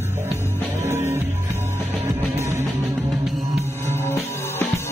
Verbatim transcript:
(no speech)